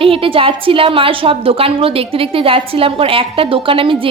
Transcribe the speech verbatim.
হেঁটে যাচ্ছিলাম আর সব দোকানগুলো দেখতে দেখতে যাচ্ছিলাম, কারণ একটা দোকান আমি